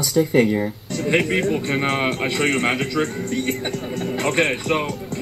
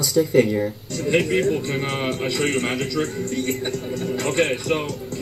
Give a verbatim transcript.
Stick figure. Hey people, can uh, I show you a magic trick? Yeah. Okay, so